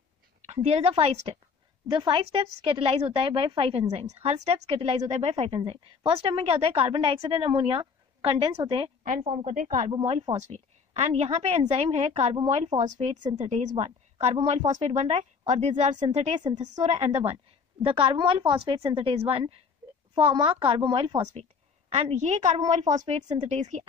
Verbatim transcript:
There is a five step, the five steps catalyse होता है by five enzymes, her steps catalyse होता है by five enzyme. First step में क्या होता है, carbon dioxide and ammonia condense होते हैं एंड फॉर्म करते हैं कार्बोमोइल फॉस्फेट, एंड यहाँ पे एंजाइम है कार्बोमोइल फॉस्फेट सिंथेटेज वन, कार्बोमोइल फॉस्फेट बन रहा है और दिस आर सिंथेटेज सिंथेसिस हो रहा है and the one, the कार्बोमोइल phosphate synthetase one form a कार्बोमोइल phosphate, and ये कार्बोमोइल फॉस्फेट सिंथेटेज की